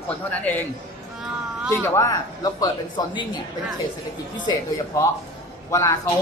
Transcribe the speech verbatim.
คนเท่านั้นเองเพียงแต่ว่าเราเปิดเป็นโซนนิ่งเนี่ยเป็นเขตเศรษฐกิจพิเศษโดยเฉพาะเวลาเขา